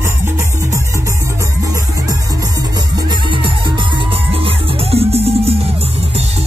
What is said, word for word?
(no speech)